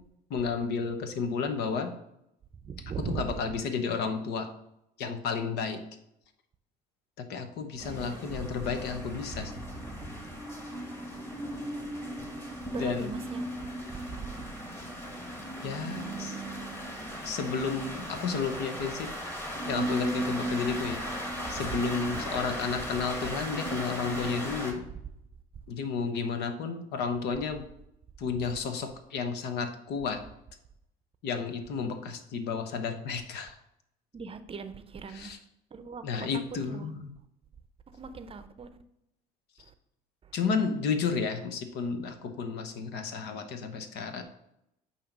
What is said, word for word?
mengambil kesimpulan bahwa aku tuh nggak bakal bisa jadi orang tua yang paling baik, tapi aku bisa ngelakuin yang terbaik yang aku bisa sih. Dan ya sebelum aku selalu punya prinsip yang aku ingat itu waktu diriku ya, sebelum seorang anak kenal Tuhan dia kenal orang tuanya dulu. Jadi mau gimana pun orang tuanya punya sosok yang sangat kuat yang itu membekas di bawah sadar mereka, di hati dan pikirannya. Aduh, aku nah itu loh. Aku makin takut. Cuman jujur ya, meskipun aku pun masih ngerasa khawatir sampai sekarang,